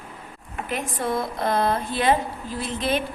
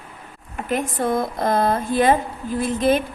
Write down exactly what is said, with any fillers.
Okay, so uh, here you will get